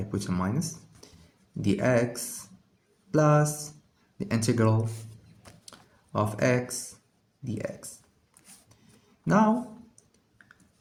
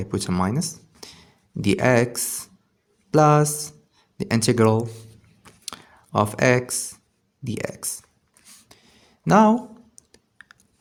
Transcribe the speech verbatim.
put a minus dx plus the integral of x dx. Now